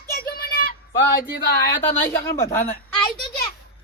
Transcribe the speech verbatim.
કેજો મને પાજી તો આયા તા નહીં શકન બધાને આઈ તો છે